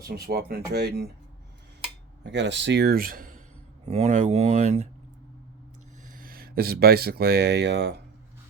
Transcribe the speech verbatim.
some swapping and trading. I got a Sears one oh one. This is basically a uh,